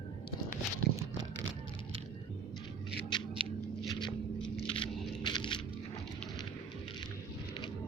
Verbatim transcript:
(no speech)